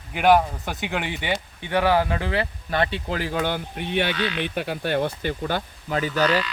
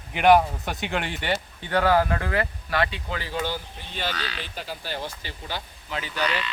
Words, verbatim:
ಗಿಡ ಸಸಿಗಳು ಇದೆ. ಇದರ ನಡುವೆ ನಾಟಿ ಕೋಳಿಗಳನ್ನು ಫ್ರೀಯಾಗಿ ಮೇಯ್ತಕ್ಕಂಥ ವ್ಯವಸ್ಥೆ ಕೂಡ ಮಾಡಿದ್ದಾರೆ.